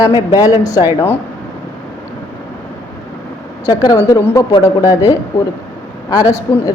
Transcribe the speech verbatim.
எல்லாமே பேலன்ஸ் ஆகிடும். சர்க்கரை வந்து ரொம்ப போடக்கூடாது, ஒரு அரை ஸ்பூன்